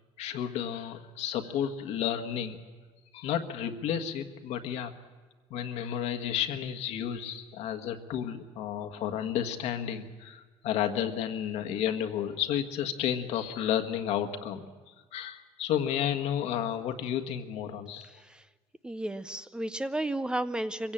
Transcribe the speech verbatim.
should uh, support learning, not replace it. But yeah, when memorization is used as a tool uh, for understanding rather than uh, enable, so it's a strength of learning outcome. So may I know uh, what you think more on that? Yes, whichever you have mentioned